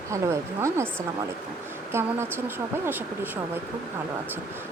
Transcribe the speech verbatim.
Hello everyone, আসসালামু আলাইকুম। কেমন আছেন সবাই? আশা করি সবাই খুব ভালো আছেন।